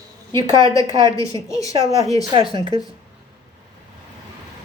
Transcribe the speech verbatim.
Yukarıda kardeşin. İnşallah yaşarsın kız.